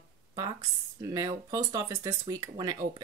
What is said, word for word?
box mail post office this week when it opens.